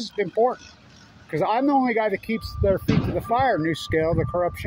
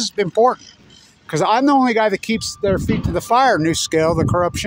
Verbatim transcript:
is important because I'm the only guy that keeps their feet to the fire, New Scale, the corruption.